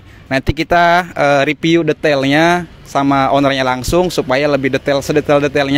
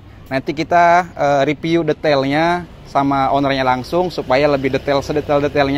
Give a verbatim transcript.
Nanti kita uh, review detailnya sama ownernya langsung supaya lebih detail sedetail-detailnya